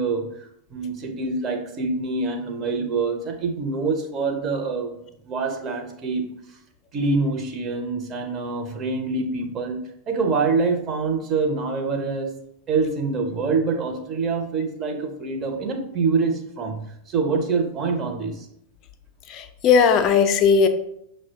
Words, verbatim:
mm, cities like Sydney and Melbourne, and it knows for the uh, vast landscape, clean oceans, and uh, friendly people. Like a wildlife found uh, nowhere else else in the world, but Australia feels like a freedom in a purest form. So, what's your point on this? Yeah, I see.